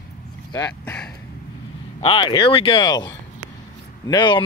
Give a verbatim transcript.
That. All right, here we go. No, I'm